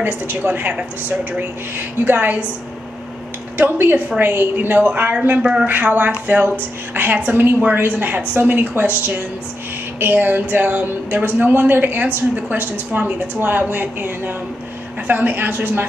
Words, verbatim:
that you're going to have after surgery. You guys, don't be afraid. You know, I remember how I felt. I had so many worries and I had so many questions, and um, there was no one there to answer the questions for me. That's why I went and um, I found the answers myself.